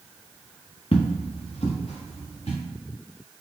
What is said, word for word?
(no speech)